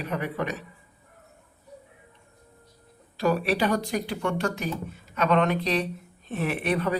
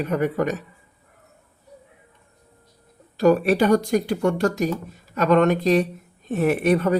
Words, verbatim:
এভাবে করে। তো এটা হচ্ছে একটি পদ্ধতি। আবার অনেকে এইভাবে